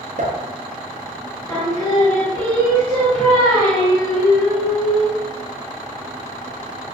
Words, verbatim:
(no speech)